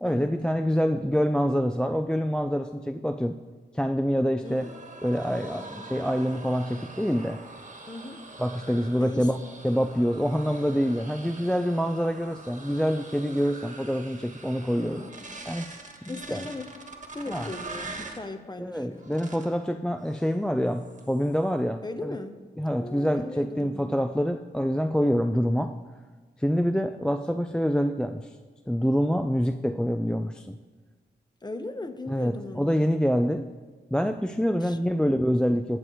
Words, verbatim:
Öyle bir tane güzel göl manzarası var. O gölün manzarasını çekip atıyorum. Kendimi ya da işte böyle şey ailemi falan çekip değil de. Bak işte biz burada kebap kebap yiyoruz. O anlamda değil yani. Hani bir güzel bir manzara görürsem, güzel bir kedi görürsem fotoğrafını çekip onu koyuyorum. Yani işte. Evet, benim fotoğraf çekme şeyim var ya, hobim de var ya. Öyle mi? Evet, güzel çektiğim fotoğrafları o yüzden koyuyorum duruma. Şimdi bir de WhatsApp'a şey özellik gelmiş. İşte duruma müzik de koyabiliyormuşsun. Öyle mi? Bilmiyorum. Evet, o da yeni geldi. Ben hep düşünüyordum yani niye böyle bir özellik yok.